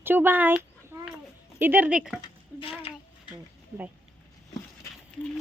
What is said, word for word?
चू बाय, इधर देख, बाय बाय।